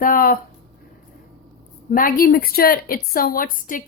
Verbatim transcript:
The Maggi mixture, it's somewhat sticky.